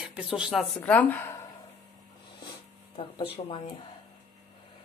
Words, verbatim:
пятьсот шестнадцать грамм. Так, почем они?